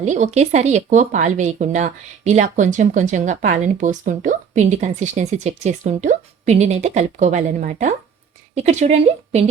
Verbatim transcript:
ఒకేసారి ఎక్కువ పాలు వేయకుండా ఇలా కొంచెం కొంచెంగా పాలని పోసుకుంటూ పిండి కన్సిస్టెన్సీ చెక్ చేసుకుంటూ పిండిని అయితే కలుపుకోవాలన్నమాట. ఇక్కడ చూడండి పిండి